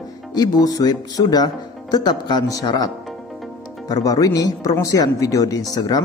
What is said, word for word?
Ibu Swift sudah tetapkan syarat. Baru-baru ini promosian video di Instagram